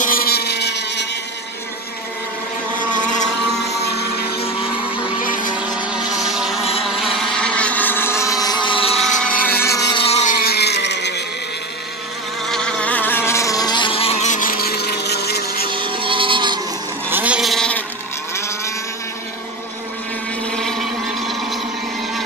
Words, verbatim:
(no speech)